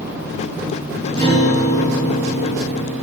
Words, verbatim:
(no speech)